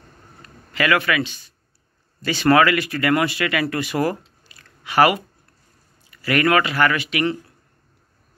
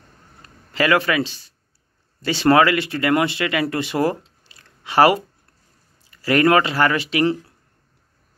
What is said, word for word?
Hello friends, this model is to demonstrate and to show how rainwater harvesting